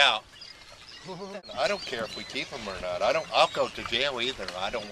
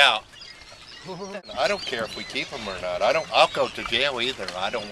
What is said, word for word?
out. I don't care if we keep them or not. I don't. I'll go to jail either. I don't